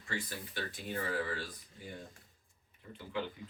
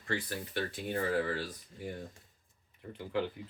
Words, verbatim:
Precinct thirteen or whatever it is. Yeah. Worked on quite a few